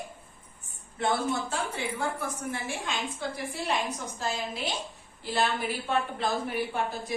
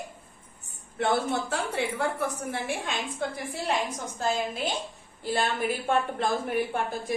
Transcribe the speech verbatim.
Blouse మొత్తం thread work వస్తుందండి. Hands కి వచ్చేసి లైన్స్ వస్తాయండి. ఇలా middle part, blouse middle part వచ్చేసి